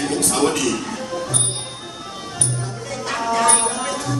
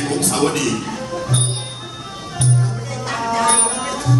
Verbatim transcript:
วงศาวดีเราไม่ได้ตั้งใจ